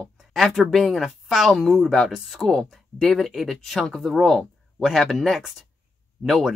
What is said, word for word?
After being in a foul mood about his school, David ate a chunk of the roll. What happened next? No one